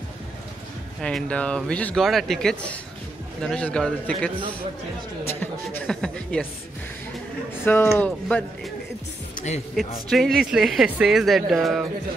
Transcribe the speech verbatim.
And uh, we just got our tickets. Dhanush just got the tickets. Yes. So, but it's it strangely says that. Uh,